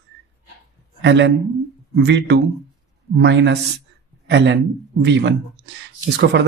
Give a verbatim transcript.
ln v to minus ln v one. इसको further